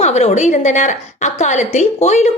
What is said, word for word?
அவரோடு இருந்தனர். அக்காலத்தில் கோயிலுக்கு